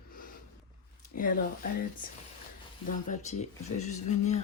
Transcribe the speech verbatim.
Et alors, Alex, dans le papier, je vais juste venir